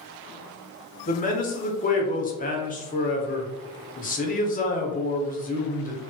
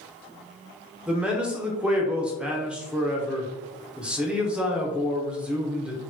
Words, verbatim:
The menace of the Quabos vanished forever. The city of Zyobor was doomed